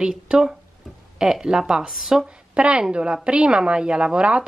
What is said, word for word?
dritto e la passo, prendo la prima maglia lavorata